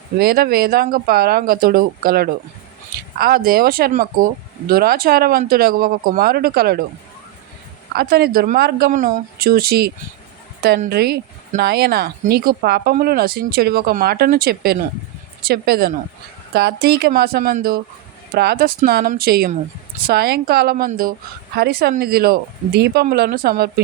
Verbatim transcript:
వేద వేదాంగ పారంగతుడు కలడు. ఆ దేవశర్మకు దురాచారవంతుడగు ఒక కుమారుడు కలడు. అతని దుర్మార్గమును చూచి తండ్రి, నాయన, నీకు పాపములు నశించెడి ఒక మాటను చెప్పెను చెప్పెదను. కార్తీక మాసమందు ప్రాతస్నానం చేయుము. సాయంకాలమందు హరి సన్నిధిలో దీపములను సమర్పించు.